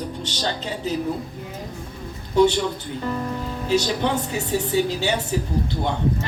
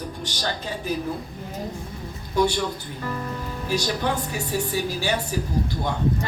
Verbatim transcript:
pour chacun de nous aujourd'hui. Et je pense que ce séminaire, c'est pour toi.